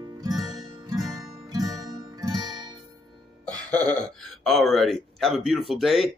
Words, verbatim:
Alrighty. Have a beautiful day.